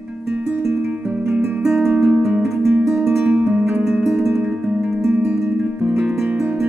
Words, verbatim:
(no speech)